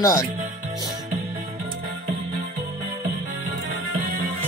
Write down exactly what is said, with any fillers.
None.